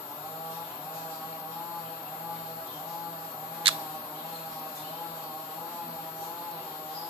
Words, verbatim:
(no speech)